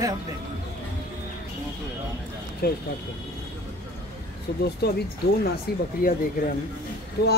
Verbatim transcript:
चलो स्टार्ट कर। सो दोस्तों अभी दो नासी बकरियां देख रहे हैं हम। तो